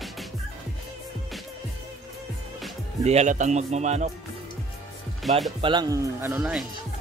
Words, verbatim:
Hindi halatang magmamanok. Bado pa lang ano na eh.